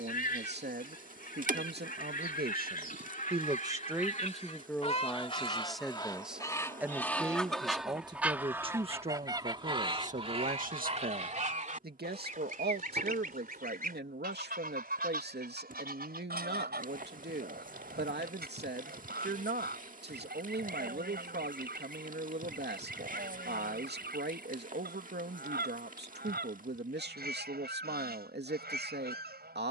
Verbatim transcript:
has said becomes an obligation. He looked straight into the girl's eyes as he said this, and his gaze was altogether too strong for her, so the lashes fell. The guests were all terribly frightened and rushed from their places and knew not what to do. But Ivan said, "Fear not, 'tis only my little froggy coming in her little basket." Eyes, bright as overgrown dewdrops, twinkled with a mischievous little smile, as if to say,